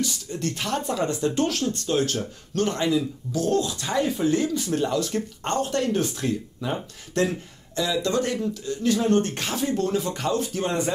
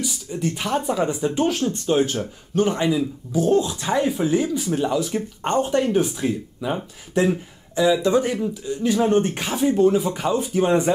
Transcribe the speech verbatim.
Die Tatsache, dass der Durchschnittsdeutsche nur noch einen Bruchteil für Lebensmittel ausgibt, auch der Industrie. Ne? Denn äh, da wird eben nicht mehr nur die Kaffeebohne verkauft, die man